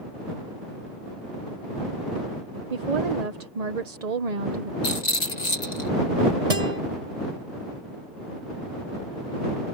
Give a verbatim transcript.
Before they left, Margaret stole round